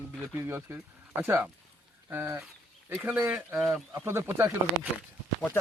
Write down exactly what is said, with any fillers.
BJP আচ্ছা, এখানে আপনাদের প্রচার কিরকম চলছে?